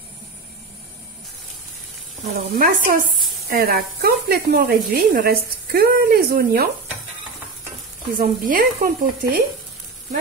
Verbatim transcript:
Alors ma sauce, elle a complètement réduit, il ne reste que les oignons qu'ils ont bien compotés.